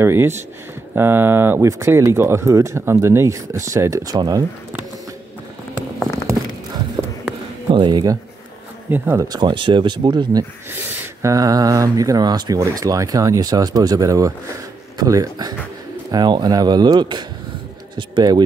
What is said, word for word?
There it is. Uh, we've clearly got a hood underneath said tonneau. Oh, there you go. Yeah, that looks quite serviceable, doesn't it? Um, you're going to ask me what it's like, aren't you? So I suppose I better uh, pull it out and have a look. Just bear with